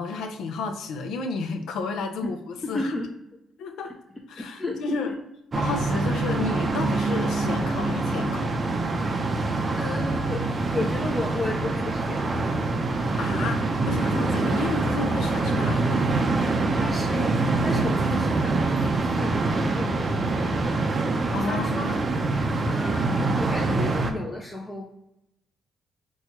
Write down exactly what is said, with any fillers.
我是还挺好奇的，因为你口味来自五湖四海，就是我好奇的就是你到底是咸口还是甜口嗯，我我觉得我我我还是甜的，啊？为什么这么简单？因为你不是不是吗？但是但是我自己是虽然说，嗯，我感觉有的时候